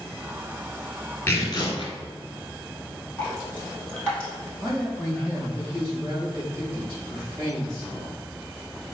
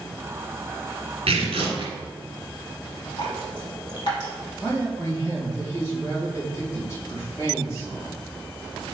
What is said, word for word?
I apprehend that his rather efficient profane song